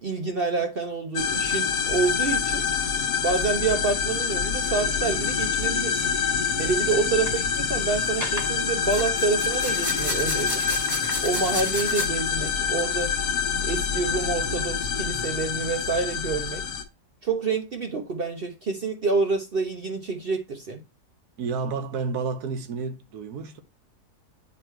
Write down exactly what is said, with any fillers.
ilgin alakan olduğu işin olduğu için bazen bir apartmanın önünde saatler bile geçirebilirsin. Hele bir de o tarafa gittiğinde ben sana kesinlikle Balat tarafına da geçmeyi öneririm. O mahalleyi de gezmek, orada eski Rum Ortodoks kiliselerini vesaire görmek çok renkli bir doku bence. Kesinlikle orası da ilgini çekecektir senin. Ya bak ben Balat'ın ismini duymuştum.